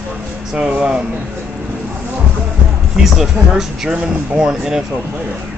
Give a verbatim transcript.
So, um, he's the first German-born N F L player.